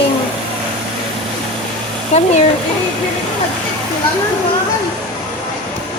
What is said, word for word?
Come here.